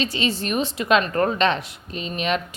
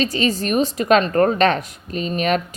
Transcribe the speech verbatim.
which is used to control dash linear